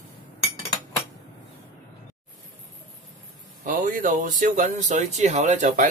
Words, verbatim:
好，呢度燒緊水之後咧，就擺